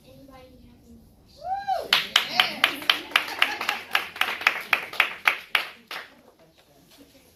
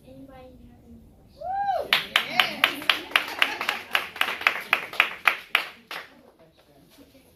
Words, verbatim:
Anybody have any questions? Yeah.